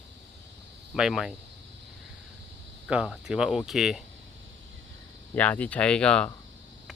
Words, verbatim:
ใบใหม่ก็ถือว่าโอเคยาที่ใช้ก็